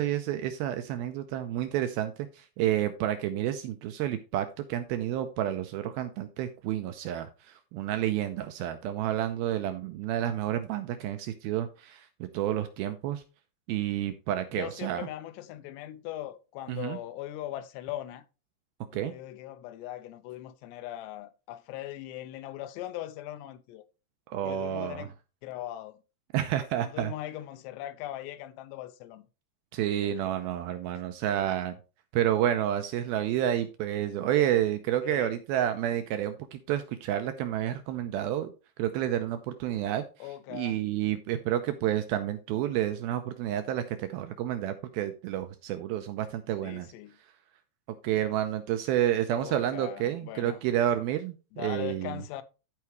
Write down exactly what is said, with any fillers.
ese- esa, esa anécdota muy interesante eh, para que mires incluso el impacto que han tenido para los otros cantantes Queen, o sea, una leyenda, o sea, estamos hablando de la, una de las mejores bandas que han existido de todos los tiempos y para qué, o Yo siempre me sea, da mucho sentimiento ujú, cuando oigo Barcelona. ok, Yo digo, qué barbaridad que no pudimos tener a, a Freddy en la inauguración de Barcelona noventa y dos. Y lo tuvimos que oh, tener grabado. No tuvimos ahí con Montserrat Caballé cantando Barcelona. sí, no, no, hermano, o sea, pero bueno, así es la vida y pues, oye, creo que Sí, ahorita me dedicaré un poquito a escuchar la que me habías recomendado, creo que le daré una oportunidad ok. y espero que pues también tú le des una oportunidad a las que te acabo de recomendar porque te lo seguro son bastante Sí, buenas. sí. Ok, hermano, entonces estamos Ok. hablando, ok, creo Bueno, que iré a dormir. dale, eh, descansa.